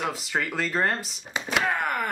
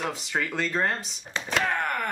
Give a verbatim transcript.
of Street League Gramps.